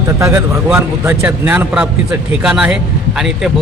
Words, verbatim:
तथागत भगवान बुद्धाच्या ज्ञानप्राप्तीचं ठिकाण आहे आणि ते